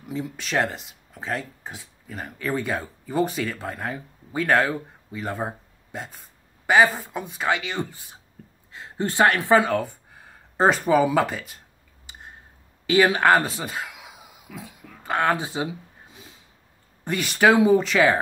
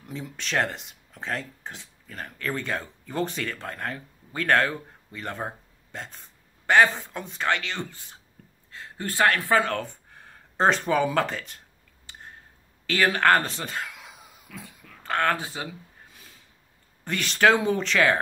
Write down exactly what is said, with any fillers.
share this, okay? Because, you know, here we go. You've all seen it by now. We know. We love her. Beth. Beth on Sky News. Who sat in front of erstwhile Muppet Ian Anderson. Anderson. The Stonewall chair.